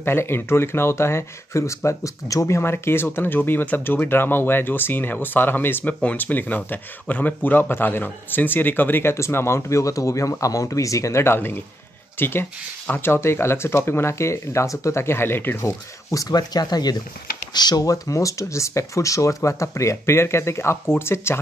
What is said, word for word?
पहले इंट्रो लिखना होता है, फिर उसके बाद उस जो भी हमारा केस होता है ना, जो भी मतलब जो भी ड्रामा हुआ है, जो सीन है, वो सारा हमें इसमें पॉइंट्स में लिखना होता है और हमें पूरा बता देना होता है। सिंस ये रिकवरी का है तो इसमें अमाउंट भी होगा, तो वो भी हम अमाउंट भी इसी के अंदर डाल देंगे। ठीक है, आप चाहो तो एक अलग से टॉपिक बना के डाल सकते हो ताकि हाईलाइटेड हो। उसके बाद क्या था, ये देखो शोवर्थ, मोस्ट रिस्पेक्टफुल शोवर्थ के बाद था प्रेयर। प्रेयर कहते हैं कि आप कोर्ट से चाह